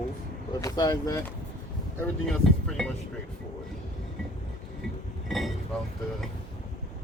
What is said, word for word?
But besides that, everything else is pretty much straightforward. About the